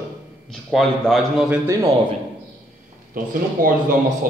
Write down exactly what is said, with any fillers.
de qualidade noventa e nove. Então você não pode usar uma solda